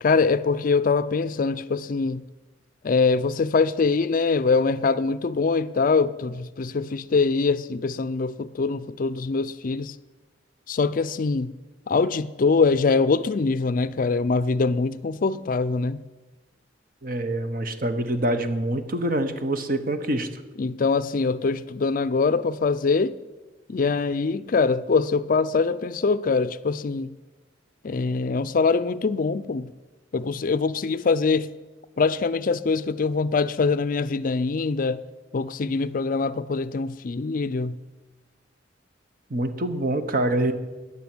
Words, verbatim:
Cara, é porque eu tava pensando, tipo assim, é, você faz T I, né? É um mercado muito bom e tal, tu- por isso que eu fiz T I, assim, pensando no meu futuro, no futuro dos meus filhos. Só que, assim, auditor é- já é outro nível, né, cara? É uma vida muito confortável, né? É uma estabilidade muito grande que você conquista. Então, assim, eu tô estudando agora para fazer, e aí, cara, pô, se eu passar, já pensou, cara? Tipo assim, é um salário muito bom, pô. Eu, cons- eu vou conseguir fazer praticamente as coisas que eu tenho vontade de fazer na minha vida ainda, vou conseguir me programar para poder ter um filho. Muito bom, cara.